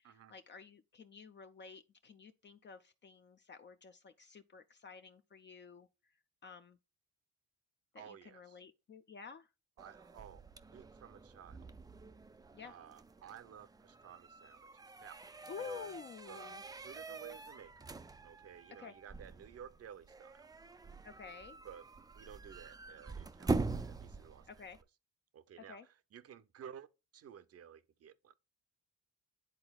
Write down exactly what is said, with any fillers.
Mhm. Like, are you can you relate can you think of things that were just, like, super exciting for you, um, that Oh, you can yes. relate to? Yeah? I oh, being from a child, Yeah. uh, I love pastrami sandwiches. Now, there's, uh, Ooh! two different ways to make 'em, okay? You know, Okay. you got that New York deli style, Okay. but we don't do that, uh, in California, at least in Los Okay. Angeles. Okay, now, Okay. you can go to a deli and get one.